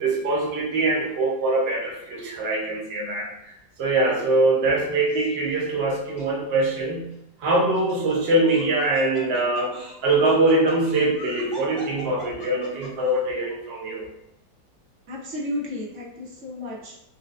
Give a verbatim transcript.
responsibility and hope for a better future. I can say that. So yeah, so that's made me curious to ask you one question. How do social media and uh, algorithms shape belief? What do you think of it? We are looking forward to hearing from you. Absolutely. Thank you so much.